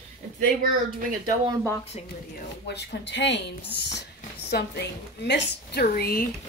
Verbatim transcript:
And today we're doing a double unboxing video, which contains something mystery